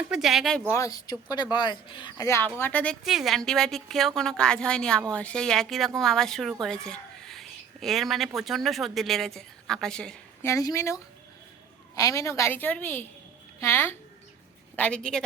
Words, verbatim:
একটা জায়গায় বস, চুপ করে বস। আর যে আবহাওয়াটা দেখছিস, অ্যান্টিবায়োটিক খেয়েও কোনো কাজ হয়নি, আবহাওয়া সেই একই রকম আবার শুরু করেছে। এর মানে প্রচণ্ড সর্দি লেগেছে আকাশে, জানিস মিনু? এই মিনু, গাড়ি চড়বি? হ্যাঁ, গাড়ির দিকে